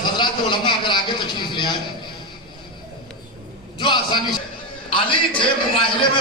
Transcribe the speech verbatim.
हज़रात उलमा अगर आगे तशरीफ ले आए जो आसानी अली थे मुबाहले में